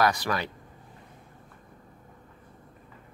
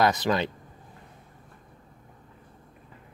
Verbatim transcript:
last night.